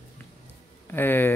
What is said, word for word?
É...